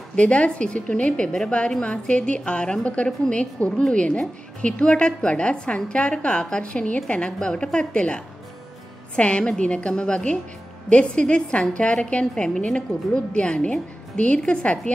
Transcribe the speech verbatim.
දෙදාස් විසිතුනේ පෙබරවාරි මාසයේදී ආරම්භ කරපු මේ කුරුළු යන හිතුවටත් වඩා සංචාරක ආකර්ෂණීය තැනක් බවට පත් වෙලා. සෑම දිනකම වගේ දෙස් විදෙස් සංචාරකයන් පැමිණෙන කුරුළු උද්‍යානය දීර්ඝ සතිය